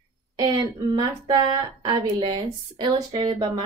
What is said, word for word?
And Marta Aviles, illustrated by